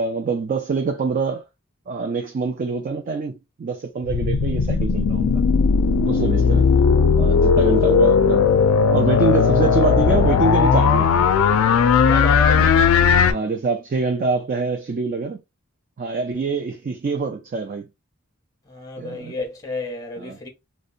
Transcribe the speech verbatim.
मतलब दस से लेकर पंद्रह नेक्स्ट मंथ का जो होता है ना टाइमिंग, दस से पंद्रह के डेट में ये साइकिल चलता होगा, उसमें बेचते रहते हैं जितना घंटा होगा। और वेटिंग का सबसे अच्छी बात है वेटिंग का भी चार्ज है। जैसे आप छः घंटा आपका है शेड्यूल अगर, हाँ यार ये ये बहुत अच्छा है भाई। हाँ भाई ये अच्छा है यार। अभी फ्री